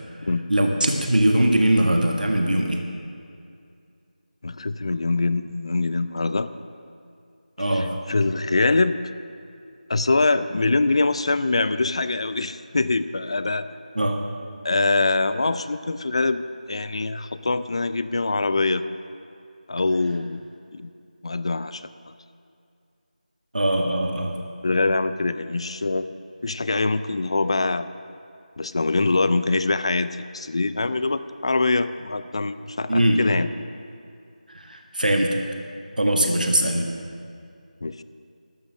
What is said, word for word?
إمم. لو كسبت مليون جنيه النهارده هتعمل بيهم إيه؟ لو كسبت مليون جن مليون جنيه النهارده آه. في الغالب أصل هو مليون جنيه مصري فاهم ما يعملوش حاجة أوي فأنا آه. آآ ما أعرفش ممكن في الغالب يعني هاحطهم في إن أنا أجيب بيهم عربية أو مقدّم على شقة مثلًا. آه، آه، آه. في الغالب هاعمل كده يعني مش ما فيش حاجة أوي ممكن اللي هو بقى بس لو مليون دولار ممكن أعيش بيها حياتي، بس دي فاهم يا دوبك عربية، مقدّم، شقة، كده إمم. يعني. فهمتك. خلاص يا باشا اسألني. ماشي.